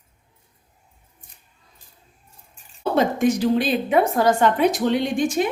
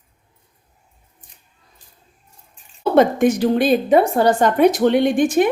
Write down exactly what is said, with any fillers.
બધી જ ડુંગળી એકદમ સરસ આપણે છોલી લીધી છે।